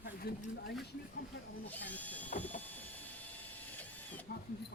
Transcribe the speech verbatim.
Sind, die sind eingeschmiert, kommt halt aber noch keine Zelle.